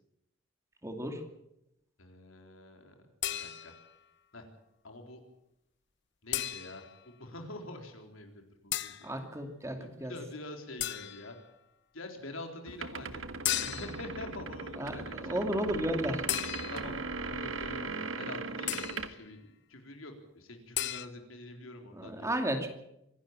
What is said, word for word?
Olur. Ee, bir dakika. Heh. Ama bu neyse ya. Bu, bu hoş olmayabilirdir bu. Akıl, akıl gelsin. Biraz şey geldi ya. Gerçi bel altı değil ama hani. Olur olur gönder. Tamam. Bel altı değil. İşte bir küfür yok. Senin küfür razı etmediğini biliyorum ondan. Aynen.